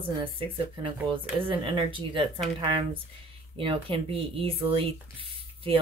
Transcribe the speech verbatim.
And the Six of Pentacles is an energy that sometimes, you know, can be easily